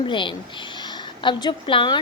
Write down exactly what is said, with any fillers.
Brain. अब जो plant